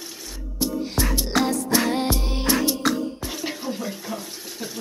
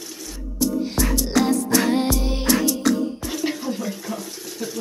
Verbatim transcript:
Last night. Oh my god.